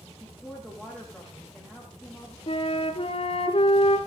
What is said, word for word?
He poured the water from it, and out came all the